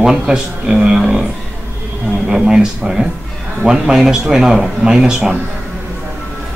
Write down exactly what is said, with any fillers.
one plus uh, uh, minus one minus two என்ன வரும் minus one